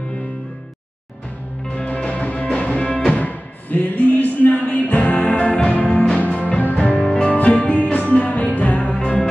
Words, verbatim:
Feliz Navidad.